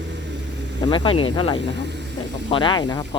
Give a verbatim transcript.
จะไม่ค่อยเหนื่อยเท่าไหร่นะครับแต่ก็พอได้นะครับพอ